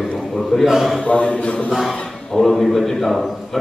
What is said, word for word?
ஒரு பெரிய ப்ராஜெக்ட் மட்டும்தான் அவ்வளோ பட்ஜெட் ஆகும்.